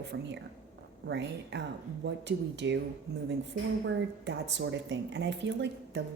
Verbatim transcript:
from here, right? Uh, what do we do moving forward? That sort of thing. And I feel like the